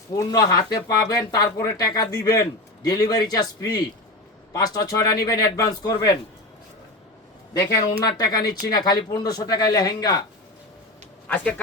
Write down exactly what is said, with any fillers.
পণ্য হাতে পাবেন, তারপরে টাকা দিবেন, ডেলিভারি চার্জ ফ্রি। পাঁচটা ছয়টা নেবেন, অ্যাডভান্স করবেন। দেখেন ওনার টাকা নিচ্ছি না, খালি পনেরোশো টাকায় লেহেঙ্গা আজকে